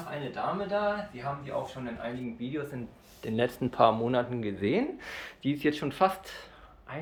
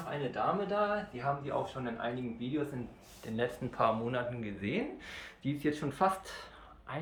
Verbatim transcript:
Eine Dame da, die haben Sie auch schon in einigen Videos in den letzten paar Monaten gesehen. Die ist jetzt schon fast